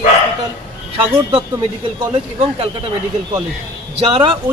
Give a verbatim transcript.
hospital, Sagar Dutta medical college এবং Calcutta medical college, যারা